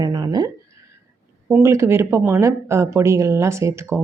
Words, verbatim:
நான் உங்களுக்கு விருப்பமான பொடிகள்லாம் சேர்த்துக்கோங்க.